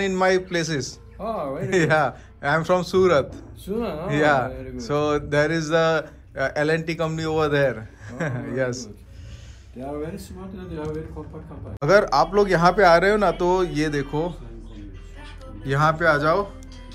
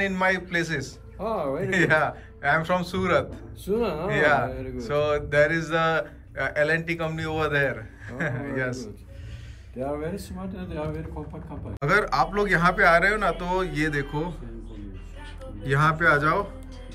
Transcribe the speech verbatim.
in my places. Oh, very good. Yeah, I'm from Surat. Surat, oh, yeah. Very good. So there is a uh, L and T company over there. Oh, very yes. Good. They are very smart and they are very compact company. अगर आप लोग यहाँ पे आ रहे हो ना तो ये देखो, यहाँ पे आ जाओ.